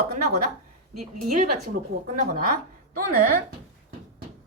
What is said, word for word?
끝나거나 리, 리을 받침으로 구가 끝나거나 또는